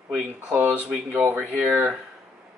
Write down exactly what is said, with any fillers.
We can close, we can go over here,